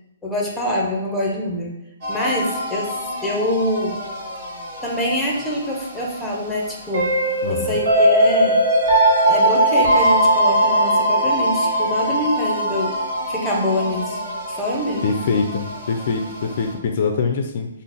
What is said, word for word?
Eu gosto de palavra, eu não gosto de número. Mas eu, eu também é aquilo que eu, eu falo, né? Tipo, isso aí é, é bloqueio que a gente coloca na nossa própria mente. Tipo, nada me impede de eu ficar boa nisso. Só eu mesmo. Perfeito, perfeito, perfeito. Penso exatamente assim.